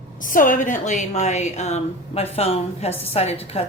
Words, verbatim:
So evidently my um, my phone has decided to cut